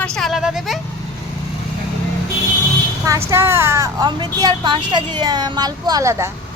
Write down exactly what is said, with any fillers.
পাঁচটা আলাদা দেবে, পাঁচটা অমৃতি আর পাঁচটা মালপোয়া আলাদা।